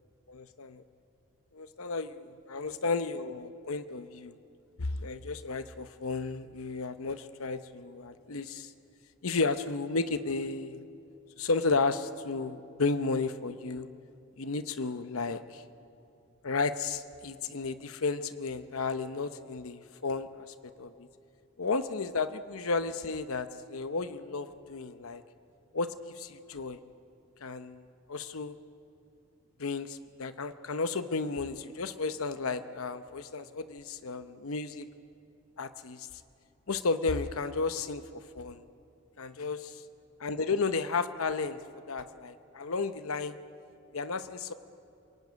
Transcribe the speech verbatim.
understand. I understand how you. I understand your point of view. Like just write for fun. You have not tried to at least, if you are to make it a something that has to bring money for you, you need to like write it in a different way entirely, not in the fun aspect of it. But one thing is that people usually say that uh, what you love doing, like what gives you joy, can also brings that can, can also bring money to you. Just for instance, like um, for instance, all these um, music artists, most of them you can just sing for fun. You can just and they don't know they have talent for that. Like along the line, they are not seeing some.